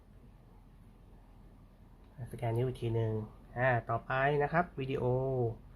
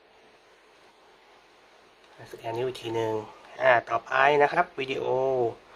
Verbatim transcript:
สแกนนิ้วอีกทีหนึ่งอ่าต่อไปนะครับวิดีโอ